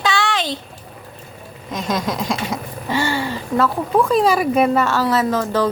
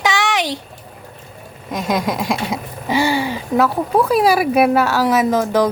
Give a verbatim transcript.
Tay! Naku po, kinarga na ang ano, dog.